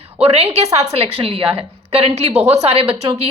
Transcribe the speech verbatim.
और रैंक के साथ सिलेक्शन लिया है। करंटली बहुत सारे बच्चों की